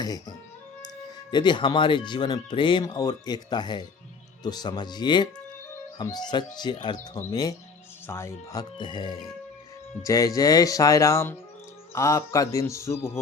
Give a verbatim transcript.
रहे हैं। यदि हमारे जीवन में प्रेम और एकता है तो समझिए हम सच्चे अर्थों में साईं भक्त हैं। जय जय साईं राम। आपका दिन शुभ हो।